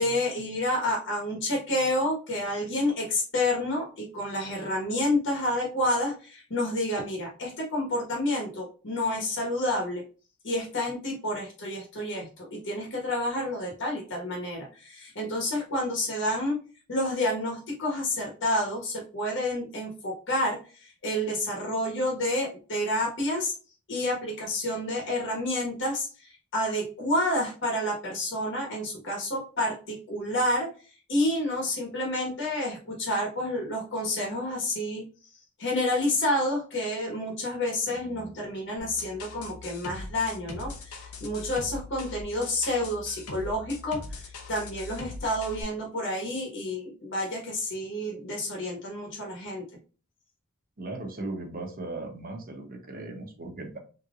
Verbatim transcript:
de ir a, a- a un chequeo, que alguien externo y con las herramientas adecuadas nos diga, mira, este comportamiento no es saludable y está en ti por esto y esto y esto, y tienes que trabajarlo de tal y tal manera. Entonces, cuando se dan los diagnósticos acertados, se puede enfocar el desarrollo de terapias y aplicación de herramientas adecuadas para la persona en su caso particular, y no simplemente escuchar pues los consejos así generalizados que muchas veces nos terminan haciendo como que más daño, ¿no? Muchos de esos contenidos pseudo psicológicos también los he estado viendo por ahí y vaya que sí desorientan mucho a la gente. Claro, es algo que pasa más de lo que creemos, porque